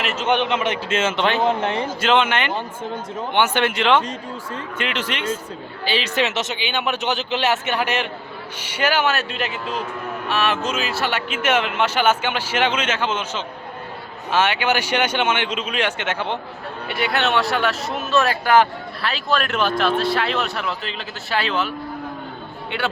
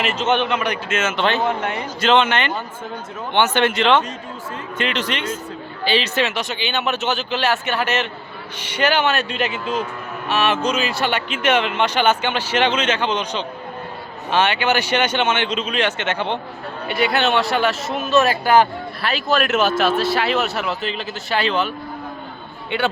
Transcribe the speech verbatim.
যোগাযোগ নাম্বারটা একটু দিয়ে দেন তো ভাই। Zero one nine one seven zero three two six eight seven. দর্শক এই নাম্বারে যোগাযোগ করলে আজকের হাটের সেরা মানের দুইটা কিন্তু গরু ইনশাল্লাহ কিনতে পারবেন। মাশাআল্লাহ আজকে আমরা সেরাগুলোই দেখাবো দর্শক, একেবারে সেরা সেরা মানের গরুগুলোই আজকে দেখাবো। এই যে এখানে মাশাআল্লাহ সুন্দর একটা হাই কোয়ালিটির বাচ্চা আছে, শাহিওয়াল সার বাচ্চা, এগুলো কিন্তু শাহিওয়াল। এটা